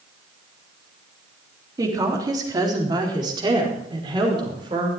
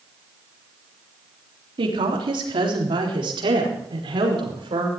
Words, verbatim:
He caught his cousin by his tail and held him firmly.